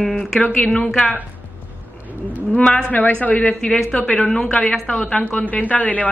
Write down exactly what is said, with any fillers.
Creo que nunca más me vais a oír decir esto, pero nunca había estado tan contenta de levantar